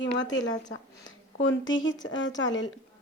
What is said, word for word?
किंवा तेलाचा कोणतीही चालेल